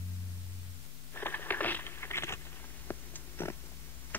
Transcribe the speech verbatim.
(no speech)